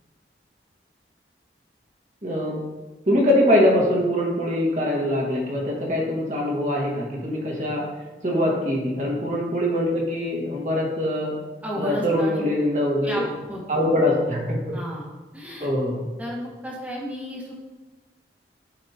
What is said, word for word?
अ, तुम्ही कधी पहिल्यापासून पुरणपोळी करायला लागल्या किंवा त्याचा काही तुमचा अनुभव आहे का? की तुम्ही कशा सुरुवात केली? कारण पुरणपोळी म्हटलं की बऱ्याच अ, अवघड असतं तरुण आणि मुलींना वगैरे व्याप होतो. अवघड असतं. हां. हो, हो. तर मग कसं आहे मी